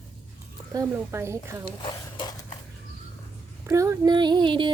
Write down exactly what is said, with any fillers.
เพิ่มลงไปให้เขาเพราะในเดือน